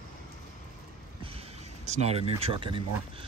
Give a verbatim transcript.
It's not a new truck anymore.